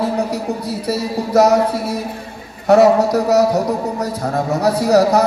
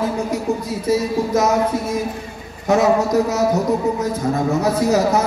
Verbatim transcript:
이목이 꿈지 제이 꿈자 시기 하라 모두가 더도 꿈의 자나방아 시가